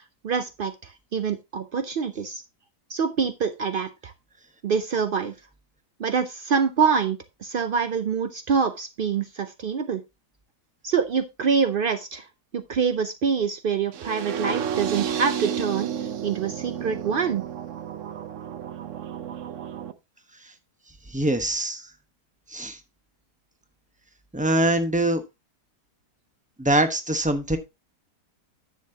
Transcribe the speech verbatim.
respect, even opportunities. So people adapt, they survive. But at some point, survival mode stops being sustainable. So you crave rest, you crave a space where your private life doesn't have to turn into a secret one. Yes, and uh, that's the something